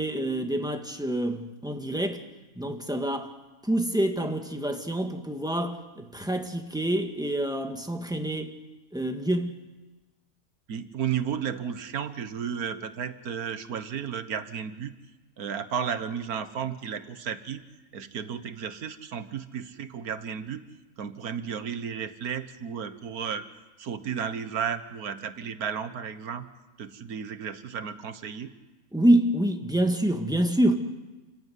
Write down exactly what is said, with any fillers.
euh, des matchs euh, en direct. Donc, ça va pousser ta motivation pour pouvoir pratiquer et euh, s'entraîner euh, mieux. Et au niveau de la position que je veux euh, peut-être euh, choisir, le gardien de but, euh, à part la remise en forme qui est la course à pied, est-ce qu'il y a d'autres exercices qui sont plus spécifiques au gardien de but, comme pour améliorer les réflexes ou euh, pour euh, sauter dans les airs, pour attraper les ballons, par exemple? As-tu des exercices à me conseiller? Oui, oui, bien sûr, bien sûr.